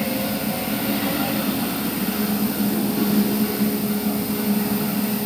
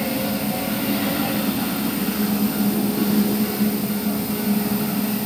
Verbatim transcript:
(no speech)